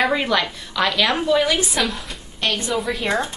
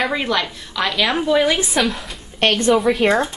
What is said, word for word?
Every light. I am boiling some eggs over here.